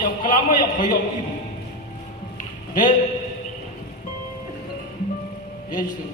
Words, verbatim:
Yang kelama yang koyok ibu. Dek. Yes.